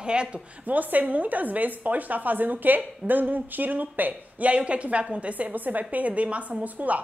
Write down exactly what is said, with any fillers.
reto, você muitas vezes pode estar fazendo o quê? Dando um tiro no pé. E aí o que é que vai acontecer? Você vai perder massa muscular.